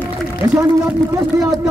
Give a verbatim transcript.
Yaşanılan bir kez